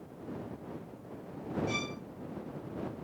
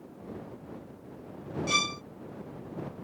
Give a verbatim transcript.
(no speech)